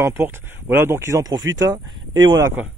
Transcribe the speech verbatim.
Peu importe. Voilà, donc ils en profitent. Et voilà quoi.